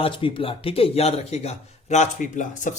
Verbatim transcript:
राजपीपला, ठीक है, याद रखिएगा राजपीपला। सब